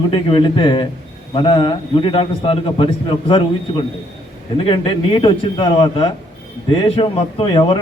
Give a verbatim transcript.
డ్యూటీకి వెళితే మన డ్యూటీ డాక్టర్స్ తాలూకా పరిస్థితి ఒక్కసారి ఊహించుకోండి. ఎందుకంటే నీట్ వచ్చిన తర్వాత దేశం మొత్తం ఎవరు